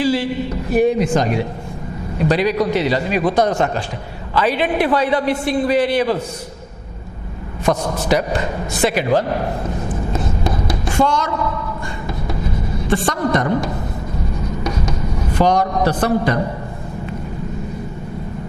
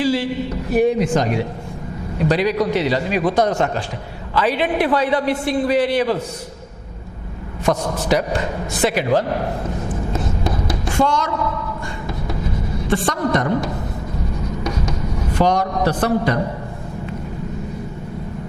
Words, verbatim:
ಇಲ್ಲಿ A miss ಆಗಿದೆ, ಬರಿಬೇಕು ಅಂತ ಇದಿಲ್ಲ, ನಿಮಗೆ ಗೊತ್ತಾದರೂ ಸಾಕಷ್ಟೆ. Identify the missing variables, first step. Second one, for the sum term, for the sum term